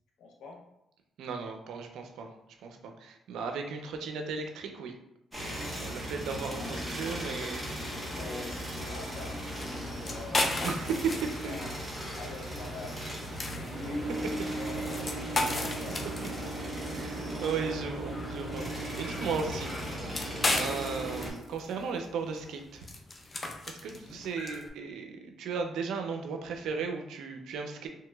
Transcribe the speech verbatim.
Tu penses pas? Non, non, pen je pense pas, je pense pas. Bah, avec une trottinette électrique, oui. Le fait d'avoir trente deux, mais oui, je vois, je vois. Et dis-moi aussi, euh, concernant les sports de skate, est-ce que c'est, et tu as déjà un endroit préféré où tu, tu aimes skater?